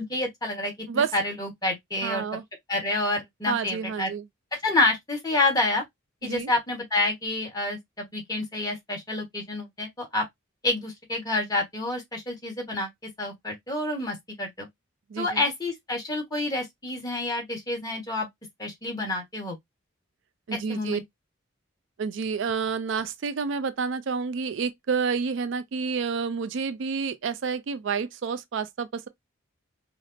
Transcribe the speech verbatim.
सुन के ही अच्छा लग रहा है कि इतने बस सारे लोग बैठ के और हाँ। गप-शप कर रहे हैं और इतना हाँ जी, फ़ेवरेट हाँ है। जी। अच्छा नाश्ते से याद आया कि जैसे जी। आपने बताया कि अ, जब वीकेंड्स है या स्पेशल ओकेज़न होते हैं तो आप एक-दूसरे के घर जाते हो और स्पेशल चीज़ें बना के सर्व करते हो और मस्ती करते हो। जी, तो जी। ऐसी स्पेशल कोई रेसिपीज़ हैं या डिशेज़ हैं जो आप स्पेशली बनाते हो? ऐसे जी, जी। मोमेंट जी अ, नाश्ते का मैं बताना चाहूँगी एक अ, ये है ना कि अ, मुझे भी ऐसा है कि व्हाइट सॉस पास्ता पसंद